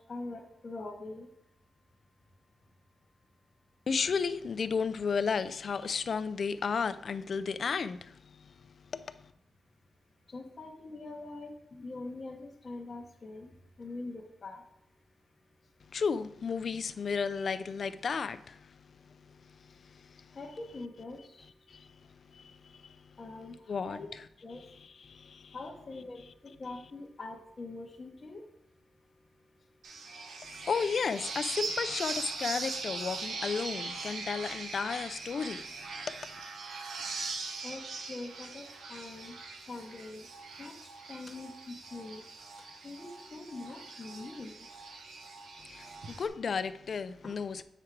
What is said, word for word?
or Robbie? Usually, they don't realize how strong they are until the end. Just like in real life, we only understand our strength when we look back. True, movies mirror like like that. Have you noticed um, how What? just how cinematography adds emotion to? Oh yes, a simple shot of character walking alone can tell an entire story. Or close up of arms, shoulders, such tiny details convey so much meaning. Good director knows